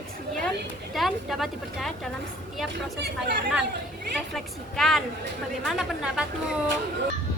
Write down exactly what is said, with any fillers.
dan dapat dipercaya dalam setiap proses layanan. Refleksikan, bagaimana pendapatmu?